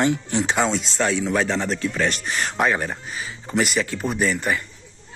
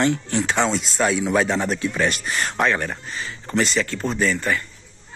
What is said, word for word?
Então isso aí não vai dar nada que preste. Olha, galera, comecei aqui por dentro, é.